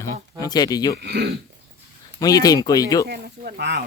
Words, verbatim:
มันเช็ดอยู่มึงยี่ทีมกุยอยู่